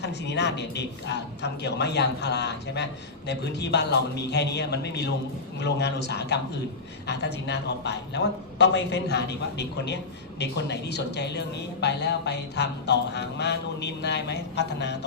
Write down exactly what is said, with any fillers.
ท่านศิรินาถเนี่ยเด็กทำเกี่ยวกับไม้ยางพาราใช่ไหมในพื้นที่บ้านเรามันมีแค่นี้มันไม่มีโรงโรงงานอุตสาหกรรมอื่นท่านศิรินาถเอาไปแล้วว่าต้องไปเฟ้นหาเด็กว่าเด็กคนนี้เด็กคนไหนที่สนใจเรื่องนี้ไปแล้วไปทำต่อหางม้านู่นนี่ได้ไหมพัฒนา